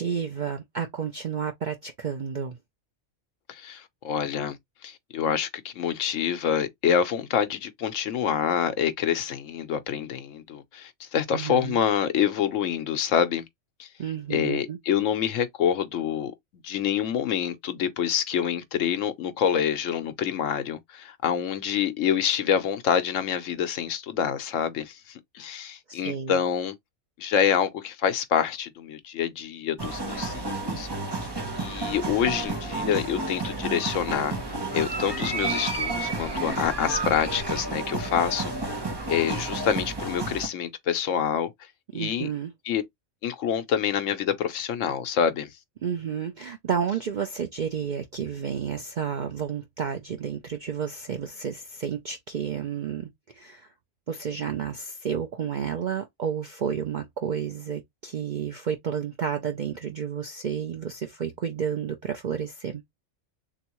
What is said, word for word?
motiva a continuar praticando? Olha, eu acho que o que motiva é a vontade de continuar, eh, crescendo, aprendendo, de certa Uhum, forma evoluindo, sabe. Eh, uhum, eu não me recordo de nenhum momento depois que eu entrei no no colégio, no primário, aonde eu estive à vontade na minha vida sem estudar, sabe. sei. Então, já é algo que faz parte do meu dia a dia, dos meus ciclos. E hoje em dia eu tento direcionar, eh, tanto os meus estudos quanto a as práticas, né, que eu faço, eh, justamente para o meu crescimento pessoal e Uhum, e incluam também na minha vida profissional, sabe. uhum. Da onde você diria que vem essa vontade dentro de você? Você sente que, hum, você já nasceu com ela ou foi uma coisa que foi plantada dentro de você e você foi cuidando para florescer?